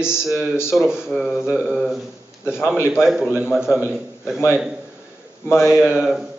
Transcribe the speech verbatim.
It's uh, sort of uh, the uh, the family Bible in my family. Like my my uh,